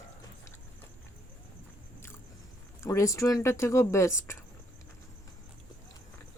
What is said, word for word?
রেস্টুরেন্টের থেকেও বেস্ট।